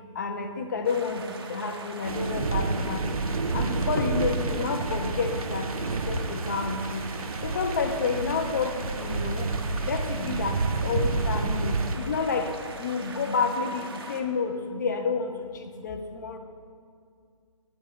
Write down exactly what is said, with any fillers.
And I think I don't want this to happen. I don't know if happen. And before you know it, you now forget that you set the boundaries. So sometimes when you now talk to me, let it be that it's always that way. It's not like you go back maybe say no today, I don't want to cheat, then tomorrow